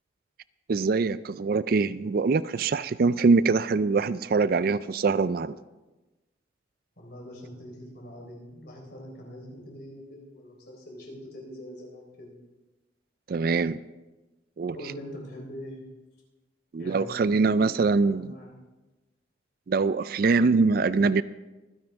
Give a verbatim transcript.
ازيك؟ اخبارك ايه؟ بقول لك رشح لي كام فيلم كده حلو الواحد يتفرج عليهم في السهرة النهارده. والله يا باشا، انت جيت لي في ملعبي. الواحد فعلا كان عايز له كده ايه فيلم ولا مسلسل يشده تاني زي زمان كده. تمام، قول. قول لي انت بتحب ايه؟ لو يعني خلينا اديك مثلا، انواع. لو افلام اجنبي